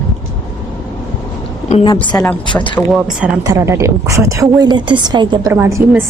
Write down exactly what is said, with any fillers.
እና በሰላም ክፈትሕዎ በሰላም ተረዳዲኦም ክፈትሕዎ ኢለ ተስፋ ይገብር ማለት እዩ።